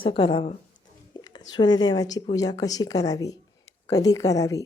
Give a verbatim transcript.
कसं करावं, सूर्यदेवाची पूजा कशी करावी, कधी करावी